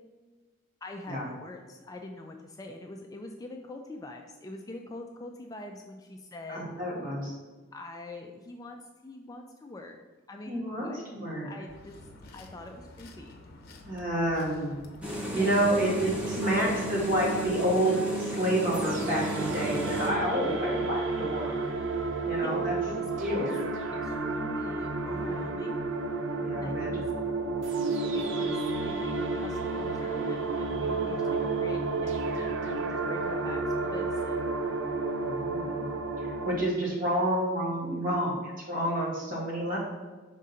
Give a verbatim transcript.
I had no Yeah. words. I didn't know what to say, and it was it was giving Colty vibes. It was getting Colt Colty vibes when she I said, bet it was. "I he wants he wants to work." I He mean, wants to work. I just I thought it was creepy. Um, you know, it it smacks of, like, the old slave owners back in the day, that I always went back to work. You Yeah, know, it that's was it was you. extremely overwhelming. Yeah, I Like, it bet. was it was the hustle culture that we used to create in our in our trailer parks place, and Which is just wrong, wrong, wrong. It's wrong on so many levels.